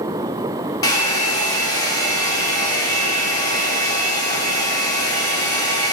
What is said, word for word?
(no speech)